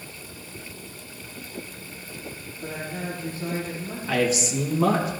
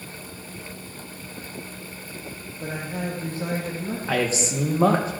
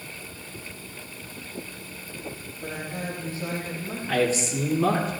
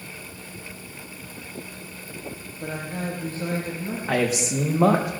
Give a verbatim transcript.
But I have resided much. I have seen much.